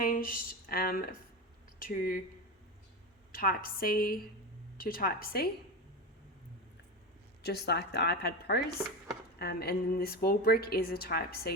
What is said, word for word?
changed um, to type C to type C, just like the iPad Pros, um, and then this wall brick is a type C